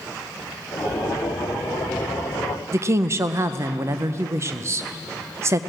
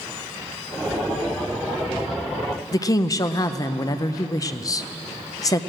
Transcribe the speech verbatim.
The king shall have them whenever he wishes. Set